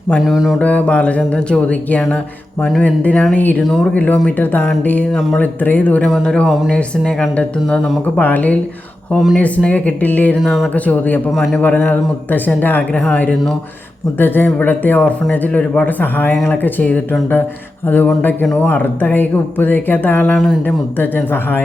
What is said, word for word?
മനുവിനോട് ബാലചന്ദ്രൻ ചോദിക്കുകയാണ്, മനു എന്തിനാണ് ഈ ഇരുന്നൂറ് കിലോമീറ്റർ താണ്ടി നമ്മൾ ഇത്രയും ദൂരം വന്നൊരു ഹോം നേഴ്സിനെ കണ്ടെത്തുന്നത്? നമുക്ക് പാലയിൽ ഹോം നേഴ്സിനൊക്കെ കിട്ടില്ലായിരുന്നൊക്കെ ചോദിക്കും. അപ്പോൾ മനു പറയുന്നത് അത് മുത്തശ്ശൻ്റെ ആഗ്രഹമായിരുന്നു. മുത്തച്ഛൻ ഇവിടുത്തെ ഓർഫനേജിൽ ഒരുപാട് സഹായങ്ങളൊക്കെ ചെയ്തിട്ടുണ്ട്. അതുകൊണ്ടൊക്കെയാണ്. ഓ, അറുത്ത കൈക്ക് ഉപ്പ് തേക്കാത്ത ആളാണ് നിൻ്റെ മുത്തച്ഛൻ. സഹായം